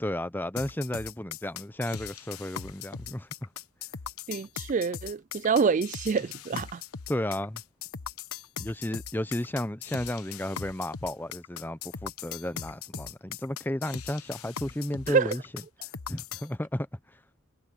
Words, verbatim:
对啊，对啊，但是现在就不能这样子，现在这个社会就不能这样子。的确，比较危险啦。对啊，尤其是尤其是像现在这样子，应该会被骂爆吧？就是这样不负责任啊什么的，你怎么可以让你家小孩出去面对危险？